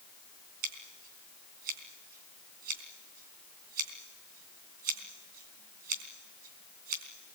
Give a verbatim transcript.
(no speech)